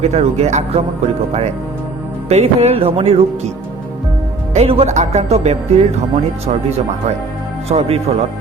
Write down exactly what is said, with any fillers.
এটা ৰোগে আক্ৰমণ কৰিব পাৰে। পেৰিফেৰেল ধমনী ৰোগ কি? এই ৰোগত আক্ৰান্ত ব্যক্তিৰ ধমনীত চৰ্বি জমা হয়। চৰ্বিৰ ফলত